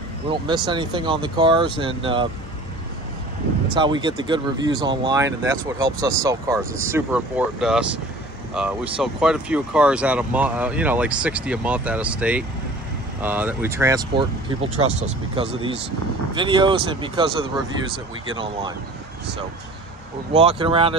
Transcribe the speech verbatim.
We don't miss anything on the cars, and uh, that's how we get the good reviews online, and that's what helps us sell cars. It's super important to us. Uh, we sell quite a few cars out of month, uh, you know, like sixty a month out of state uh, that we transport, and people trust us because of these videos and because of the reviews that we get online. So we're walking around